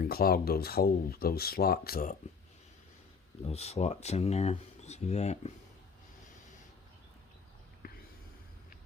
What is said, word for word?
and clog those holes, those slots up. Those slots in there, see that?